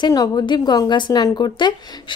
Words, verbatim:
নবদ্বীপ গঙ্গা স্নান করতে।